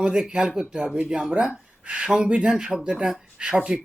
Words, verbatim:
আমাদের খেয়াল করতে হবে যে আমরা সংবিধান শব্দটা সঠিক